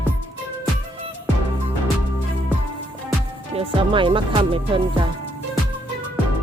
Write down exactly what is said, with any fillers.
เดี๋ยวสมัยมาทำให้เพิ่นจ้ะ